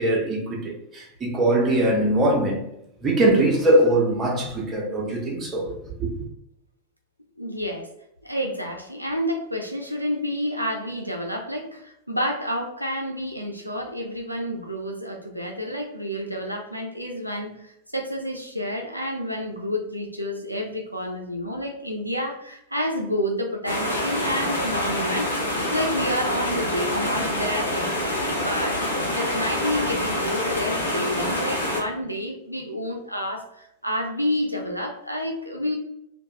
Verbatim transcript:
air equity, equality, and environment, we can reach the goal much quicker. Don't you think so? Yes, exactly. And the question shouldn't be are we developed like, but how can we ensure everyone grows uh, together? Like, real development is when success is shared and when growth reaches every corner, you know, like India has both the potential and the environment. Like, we are on the way, not there yet. But that might be getting closer day by day. Like, one day we won't ask, are we developed? Like, we